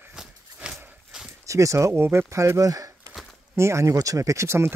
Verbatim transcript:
집에서 오백팔 번이 아니고 처음에 백십삼 번